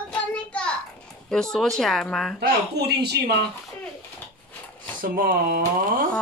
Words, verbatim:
那个有锁起来吗？它有固定器吗？嗯。什么？